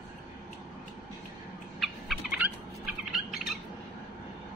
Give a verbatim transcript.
(no speech)